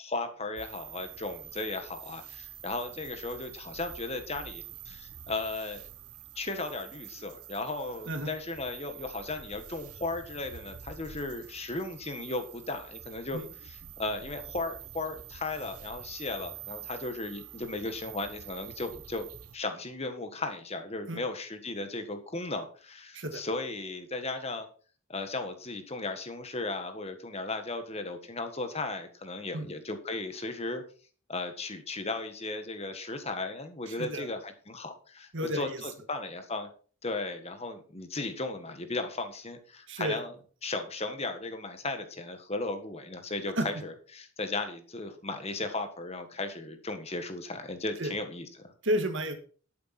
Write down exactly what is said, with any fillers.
花盆也好啊，种子也好啊，然后这个时候就好像觉得家里呃缺少点绿色，然后但是呢又又好像你要种花之类的呢，它就是实用性又不大，你可能就呃因为花花开了然后谢了，然后它就是这么一个循环，你可能就就赏心悦目看一下，就是没有实际的这个功能。是的。所以再加上呃像我自己种点西红柿啊，或者种点辣椒之类的，我平常做菜可能也也就可以随时呃取取到一些这个食材，我觉得这个还挺好。做做饭了也放对，然后你自己种的嘛，也比较放心，还能省省点这个买菜的钱，何乐而不为呢？所以就开始在家里自买了一些花盆，然后开始种一些蔬菜，这挺有意思的。真是蛮有